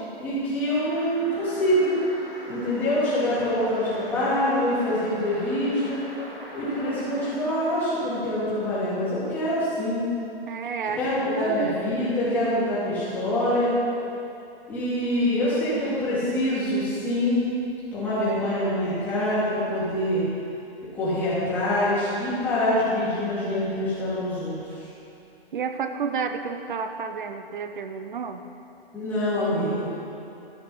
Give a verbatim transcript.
e que eu não consigo, entendeu? Chegar até o local de trabalho, fazer entrevista, e por esse motivo eu acho que eu não quero trabalhar, mas eu quero sim. É, Quero mudar minha vida, quero mudar minha história, e eu sei que eu preciso sim tomar vergonha na minha cara para poder correr atrás e parar de pedir mais dinheiro emprestado aos outros. e a faculdade que você estava fazendo, você já terminou? Não, amiga.